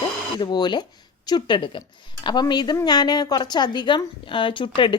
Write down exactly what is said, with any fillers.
ഇതുപോലെ ചുട്ടെടുക്കും. അപ്പം ഇതും ഞാൻ കുറച്ചധികം ചുട്ടെടുക്കും.